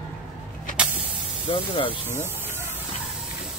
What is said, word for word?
Döndür abi şimdi.